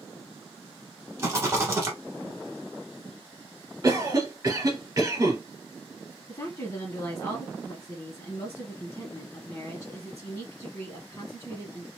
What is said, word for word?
The factor that underlies all the complexities and most of the contentment of marriage is its unique degree of concentrated and